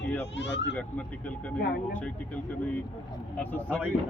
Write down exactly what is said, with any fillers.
की आपली राज्यघटना टिकल का नाही, लोकशाही टिकल का नाही, असं